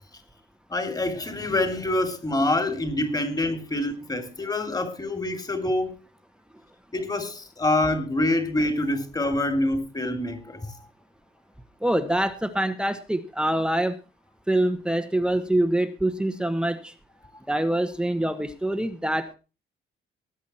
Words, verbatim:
I actually went to a small independent film festival a few weeks ago. It was a great way to discover new filmmakers. Oh, that's a fantastic. Our live film festivals, you get to see so much diverse range of stories that